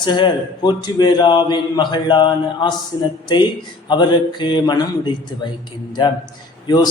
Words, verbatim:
அர்ச்சகர் போற்றிவேராவின் மகளான ஆசனத்தை அவருக்கு மனம் முடித்து வைக்கின்றார்.